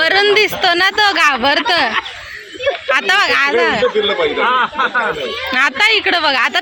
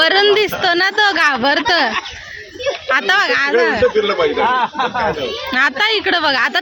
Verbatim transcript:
वरून दिसतो ना तो घाबरत. आता बघ आता आता इकडं बघ आता